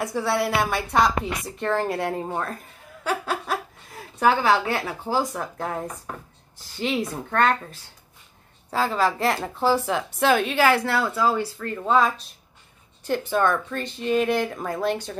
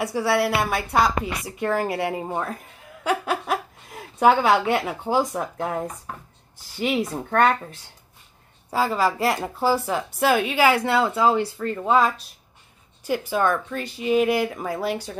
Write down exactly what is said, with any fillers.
That's because I didn't have my top piece securing it anymore. Talk about getting a close-up, guys. Cheese and crackers. Talk about getting a close-up. So, you guys know it's always free to watch. Tips are appreciated. My links are